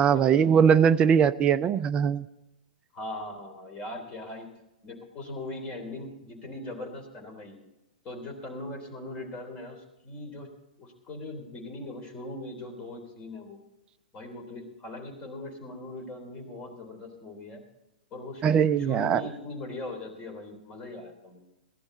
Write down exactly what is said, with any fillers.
हाँ भाई, वो लंदन चली जाती है ना। हाँ हाँ। हाँ हाँ हाँ हाँ, यार क्या ही। देखो उस मूवी की एंडिंग जितनी जबरदस्त है ना भाई। तो जो तन्नू वेड्स मन्नू रिटर्न है उसकी जो, उसको जो बिगिनिंग है वो शुरू में जो दो एक सीन है वो, भाई वो उतनी, हालांकि तन्नू वेड्स मन्नू रिटर्न भी बहुत जबरदस्त मूवी है, और वो अरे शुरू शुरू में ही यार, इतनी बढ़िया हो जाती है भाई, मजा ही आ जाता है।